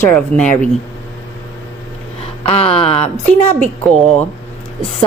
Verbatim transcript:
of Mary. Uh, sinabi ko sa